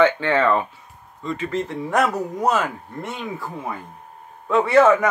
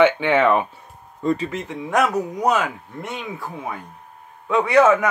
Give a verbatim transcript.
right now to be the number one meme coin. But we all know